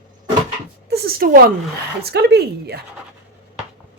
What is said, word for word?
This is the one it's gonna be.